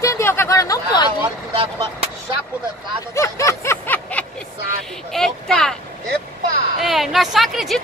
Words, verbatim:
Entendeu que agora não ah, pode. Na hora que dava uma chapuletada, sabe? Eita! Epa! É, nós só acreditamos.